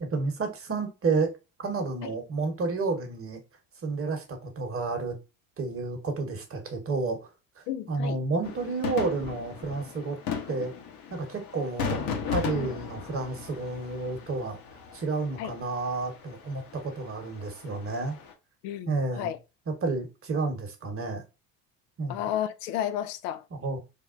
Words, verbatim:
えっと、美咲さんってカナダはい。のモントリオールに住んでらしたことがあるっていうことでしたけど、うん、あの、はい。モントリオールのフランス語って、なんか結構パリのフランス語とは違うのかはい。なと思ったことがあるんですよね。ええ、うん、はい。やっぱり違うんですかね。ええ、ああ、違いました。あ、